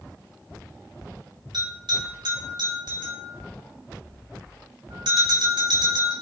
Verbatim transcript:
(no speech)